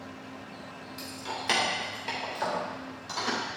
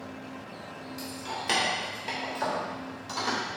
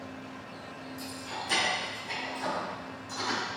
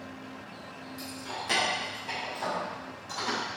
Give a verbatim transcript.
(no speech)